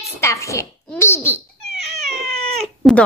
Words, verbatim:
Przedstaw się, Didi.